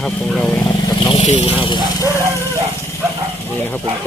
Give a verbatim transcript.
ครับของเรานะครับกับน้องฟิวนะครับผมนี่นะครับผม